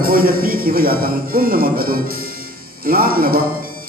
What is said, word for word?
ꯑꯩꯈꯣꯏꯅ ꯄꯤꯈꯤꯕ ꯌꯥꯊꯪ ꯄꯨꯝꯅꯃꯛ ꯑꯗꯨ ꯉꯥꯛꯅꯕ